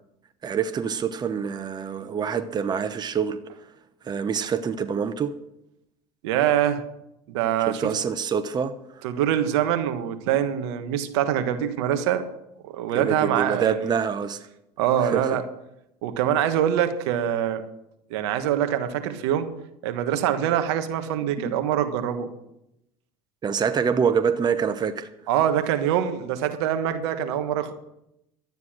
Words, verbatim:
عرفت بالصدفة إن آه، واحد معايا في الشغل، آه، ميس فاتن تبقى مامته. ياه، ده شفت شفت أصلا الصدفة. دور الزمن وتلاقي ان الميس بتاعتك اللي كانت بتيجي في مدرسة ولادها كانت يبقى ده مع. ابنها أصلا. اه، لا لا. وكمان عايز اقول لك آه، يعني عايز اقول لك انا فاكر في يوم المدرسة عملت لنا حاجة اسمها فان دي، كانت اول مرة تجربه. كان ساعتها جابوا وجبات ماك أنا فاكر. اه، ده كان يوم، ده ساعتها ايام ماجدة كان اول مرة